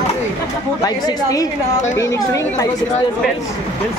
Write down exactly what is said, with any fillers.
five sixty, Phoenix Wing, five sixty pels.